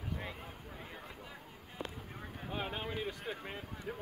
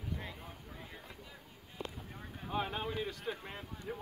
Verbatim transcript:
All right, now we need a stick, man.